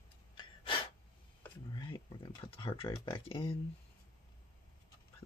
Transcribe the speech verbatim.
All right, we're going to put the hard drive back in.